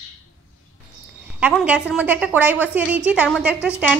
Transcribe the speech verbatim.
এখন গ্যাসের মধ্যে একটা কড়াই বসিয়ে দিয়েছি, তার মধ্যে একটা স্ট্যান্ড